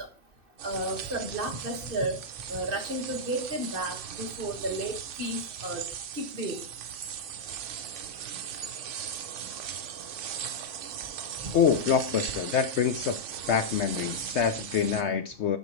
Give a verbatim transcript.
Uh, from Blockbuster, uh, rushing to get them back before the late fees uh, kicked in. Oh, Blockbuster, that brings up back memories. Saturday nights were